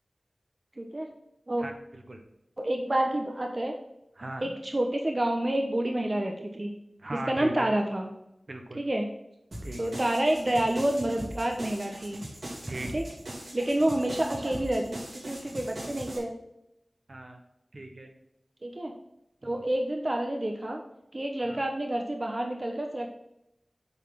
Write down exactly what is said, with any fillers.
ठीक है। तो हाँ बिल्कुल। एक बार की बात है, हाँ। एक छोटे से गांव में एक बूढ़ी महिला रहती थी हाँ जिसका नाम ठीक है। तारा था। बिल्कुल। ठीक है। ठीक तो है। तारा एक दयालु और मददगार महिला थी। ठीक। ठीक। लेकिन वो हमेशा अकेली रहती थी क्योंकि उसके कोई बच्चे नहीं थे। हाँ ठीक है। ठीक है। तो एक दिन तारा ने देखा कि एक लड़का हाँ। अपने घर से बाहर निकलकर सड़क